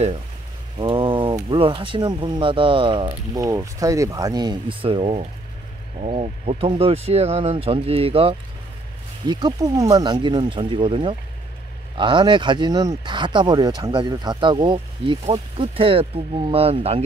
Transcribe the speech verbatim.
어 물론 하시는 분마다 뭐 스타일이 많이 있어요. 어 보통들 시행하는 전지가 이 끝부분만 남기는 전지거든요. 안에 가지는 다 따버려요. 장가지를 다 따고 이 끝, 끝에 부분만 남기